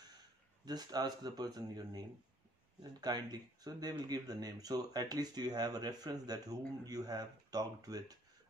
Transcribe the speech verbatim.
Just ask the person your name and kindly, so they will give the name. So at least you have a reference that whom you have talked with